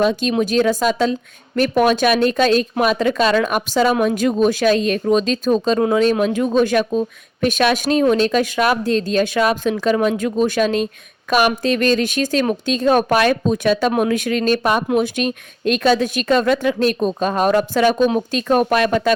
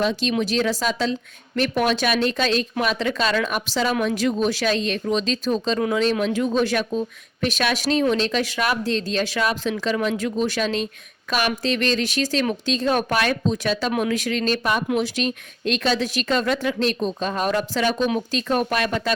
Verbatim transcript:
कि मुझे रसातल में पहुंचाने का एकमात्र कारण अप्सरा मंजू घोषा ही है। क्रोधित होकर उन्होंने मंजू घोषा को पिशाचिनी होने का श्राप दे दिया। श्राप सुनकर मंजू घोषा ने कामते हुए ऋषि से मुक्ति का उपाय पूछा। तब मनुष्य ने पाप मोचनी एकादशी का व्रत रखने को कहा और अप्सरा को मुक्ति का उपाय बता